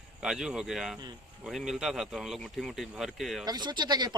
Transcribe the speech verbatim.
काजू हो गया, वही मिलता था तो हम लोग मुट्ठी मुट्ठी भर के। कभी सोचे थे कि